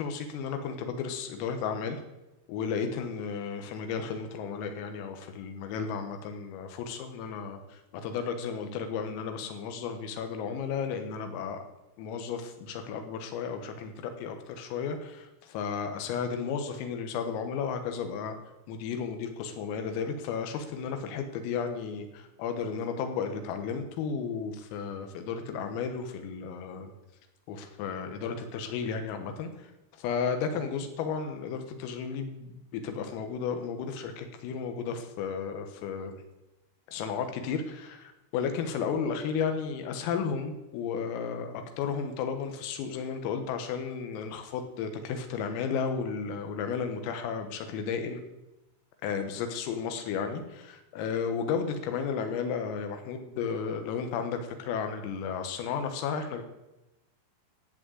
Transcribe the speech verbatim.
بسيط إن أنا كنت بدرس إدارة أعمال، ولقيت إن في مجال خدمة العملاء يعني أو في المجال ده عامة فرصة إن أنا أتدرج زي ما قلت لك بقى من إن أنا بس موظف بيساعد العملاء، لأن أنا أبقى موظف بشكل أكبر شوية أو بشكل مترقي أكتر شوية، فأساعد الموظفين اللي بيساعدوا العملاء وهكذا أبقى مدير ومدير قسم وما إلى ذلك. فشفت إن أنا في الحتة دي يعني أقدر إن أنا أطبق اللي اتعلمته في في إدارة الأعمال وفي ال- وفي إدارة التشغيل يعني عامة. فده كان جزء. طبعا إدارة التشغيل دي بتبقى في موجودة موجودة في شركات كتير وموجودة في في صناعات كتير، ولكن في الأول والأخير يعني أسهلهم وأكثرهم طلبا في السوق زي ما أنت قلت، عشان انخفاض تكلفة العمالة وال- والعمالة المتاحة بشكل دائم، آه، بالذات السوق المصري يعني. آه، وجودة كمان العمالة يا محمود. آه، لو أنت عندك فكرة عن ال- الصناعة نفسها، إحنا